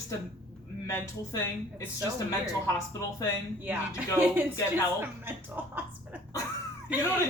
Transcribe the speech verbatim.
just a mental thing. It's, it's so just a weird. mental hospital thing. Yeah. You need to go get help. It's just a mental hospital. You know what I mean?